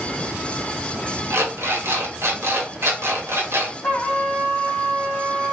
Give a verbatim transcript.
(no speech)